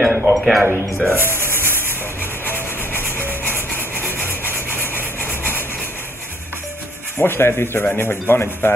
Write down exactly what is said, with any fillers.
A kávé íze. Most lehet észrevenni, hogy van egy pár